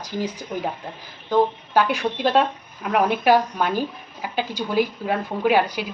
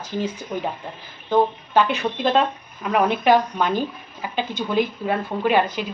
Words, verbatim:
ছিনে এসছে ওই ডাক্তার। তো তাকে সত্যি কথা আমরা অনেকটা মানি, একটা কিছু হলেই তুরান ফোন করে, আর সে